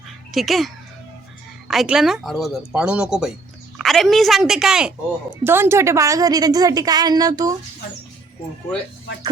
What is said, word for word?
ठीक आहे, ऐकलं ना? पाडू नको बाई. अरे मी सांगते काय, दोन छोटे बाळ घरी, त्यांच्यासाठी काय आणणार तू?